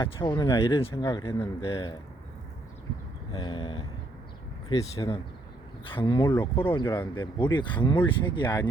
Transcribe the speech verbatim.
차 오느냐 이런 생각을 했는데, 에, 그래서 저는 강물로 걸어온 줄 알았는데 물이 강물색이 아니